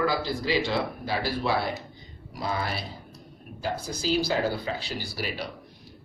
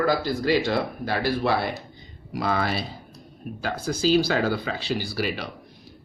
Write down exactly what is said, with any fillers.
product is greater, that is why my that's the same side of the fraction is greater.